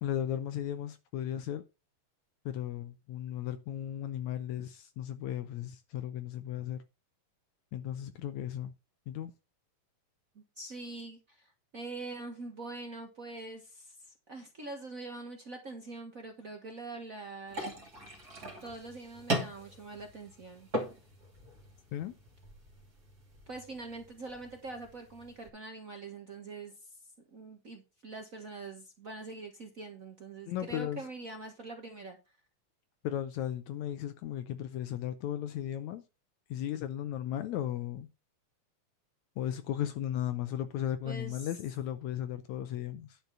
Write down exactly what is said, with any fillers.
La de hablar más idiomas podría ser, pero un- hablar con un animal es, no se puede, pues es algo que no se puede hacer. Entonces creo que eso. ¿Y tú? Sí, eh, bueno, pues es que las dos me llaman mucho la atención, pero creo que lo de hablar todos los idiomas me llama mucho más la atención. ¿Sí? Pues finalmente solamente te vas a poder comunicar con animales, entonces, mm, y las personas van a seguir existiendo, entonces No, creo pero, que es- me iría más por la primera. pero, o sea, tú me dices como que ¿qué prefieres hablar todos los idiomas y sigues hablando normal o, o escoges uno nada más? Solo puedes hablar con animales y Pues solo puedes hablar todos los idiomas.